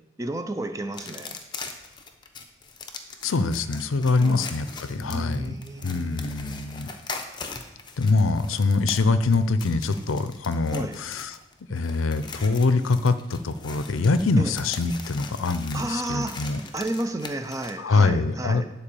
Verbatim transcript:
いろんなとこ行けますね。そうですね。それがありますね、やっぱり。うーはい。うん。で、まあ、その石垣の時にちょっと、あの、はい。えー通りかかったところで、ヤギのえ刺身ってのがあるんですけれども、ああ、ありますね。はい。はい。あれ、はい。